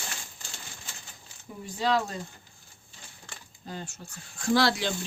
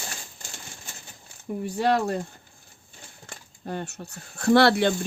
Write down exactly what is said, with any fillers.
Взяли, що це, хна для брів.